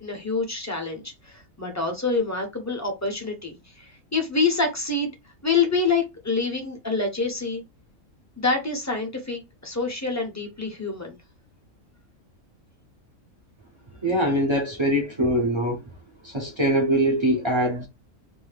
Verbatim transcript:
a huge challenge, but also a remarkable opportunity. If we succeed, we'll be like leaving a legacy that is scientific, social, and deeply human. Yeah, I mean, that's very true, you know. Sustainability adds